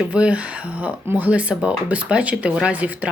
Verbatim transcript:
щоб ви могли себе убезпечити у разі втрати.